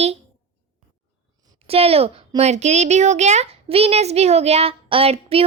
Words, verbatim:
चलो, मरकरी भी हो गया, वीनस भी हो गया, अर्थ भी